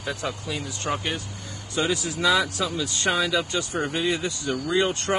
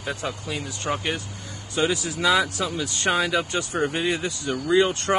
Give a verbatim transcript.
That's how clean this truck is. So this is not something that's shined up just for a video. This is a real truck.